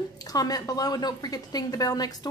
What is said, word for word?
Comment below and don't forget to ding the bell next door.